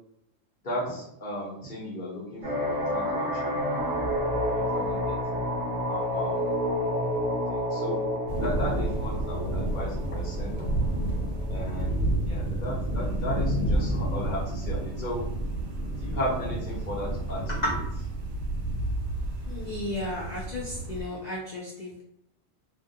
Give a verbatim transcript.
that um thing you are looking for, you're trying to achieve, you usually get from normal things. So that that is what I would advise the person. And yeah, that that, that is just all I have to say on it. So do you have anything further to add to it? Yeah, I just, you know, adjusted